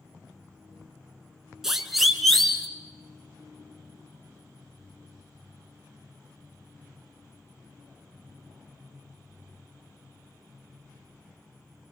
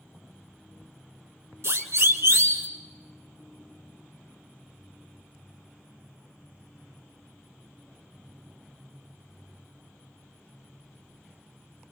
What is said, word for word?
(no speech)